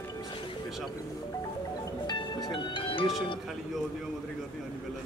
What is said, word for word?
पेसा पनि त्यसै निर्सन खाली यो यो मात्रै गर्ने अनि बेला